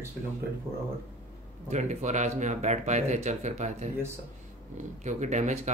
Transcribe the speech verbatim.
It's become twenty four hour twenty four hours में आप बैठ पाए थे, चल फिर पाए थे? यस सर, क्योंकि डैमेज